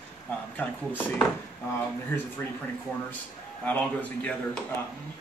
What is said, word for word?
Um, kind of cool to see. Um, and here's the three D printed corners. Uh, it all goes together um,